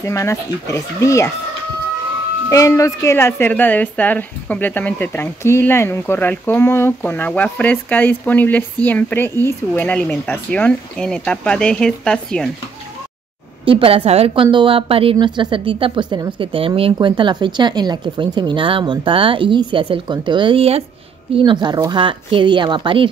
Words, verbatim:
semanas y tres días, en los que la cerda debe estar completamente tranquila, en un corral cómodo, con agua fresca disponible siempre y su buena alimentación en etapa de gestación. Y para saber cuándo va a parir nuestra cerdita, pues tenemos que tener muy en cuenta la fecha en la que fue inseminada, montada, y se hace el conteo de días y nos arroja qué día va a parir.